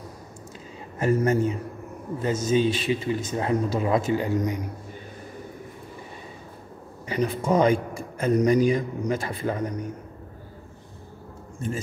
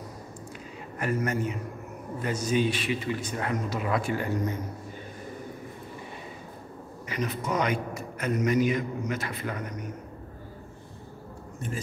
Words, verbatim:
ألمانيا، ده الزي الشتوي لسلاح المدرعات الألماني. احنا في قاعة ألمانيا بالمتحف العالمي.